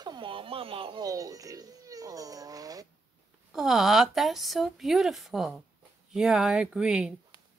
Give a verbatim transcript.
Come on, Mama will hold you. Aww. Aw, that's so beautiful. Yeah, I agree.